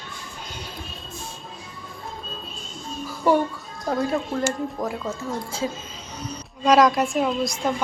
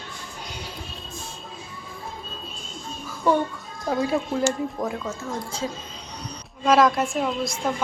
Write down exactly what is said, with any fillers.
ও চাবিটা খুলে নিই, পরে কথা হচ্ছে। আবার আকাশের অবস্থা